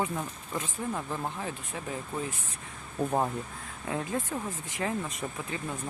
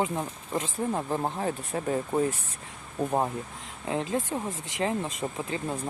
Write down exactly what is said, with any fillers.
Кожна рослина вимагає до себе якоїсь уваги. Для цього, звичайно, що потрібно знати